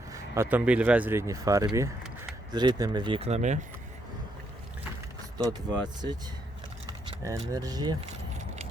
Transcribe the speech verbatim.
Автомобіль весь в рідній фарбі, з рідними вікнами. сто двадцять Energy.